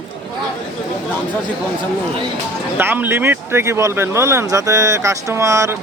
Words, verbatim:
দাম লিমিট কি বলবেন বলেন, যাতে কাস্টমার